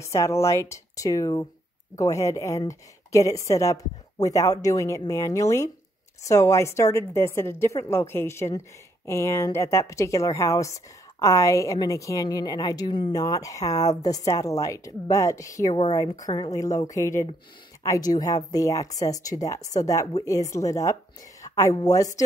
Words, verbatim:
satellite to go ahead and get it set up without doing it manually. So I started this at a different location, and at that particular house, I am in a canyon and I do not have the satellite. But here where I'm currently located, I do have the access to that. So that is lit up. I was still